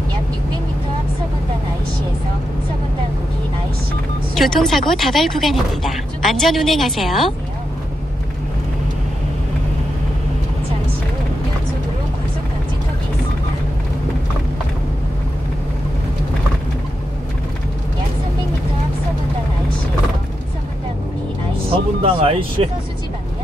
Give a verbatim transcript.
교통사고 다발 구간입니다. 안전 운행하세요. 잠시 후 왼쪽으로 과속 방지턱이 있습니다. 약 삼백 미터 앞 서분당 아이씨에서 서분당 아이씨 서분당 아이씨